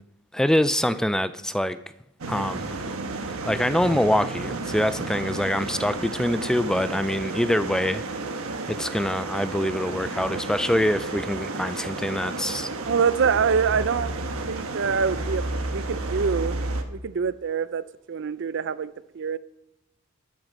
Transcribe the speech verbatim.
It is something that's like, um, like I know Milwaukee. See, that's the thing is like I'm stuck between the two, but I mean, either way, it's gonna, I believe it'll work out, especially if we can find something that's. Well, that's a, I, I don't think that would be a, we could do we could do it there if that's what you want to do to have like the pier.